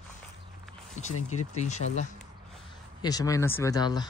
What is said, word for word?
İçine girip de inşallah yaşamayı nasip eder Allah.